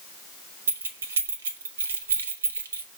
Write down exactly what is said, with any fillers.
(no speech)